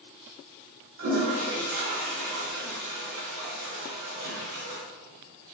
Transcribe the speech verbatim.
(no speech)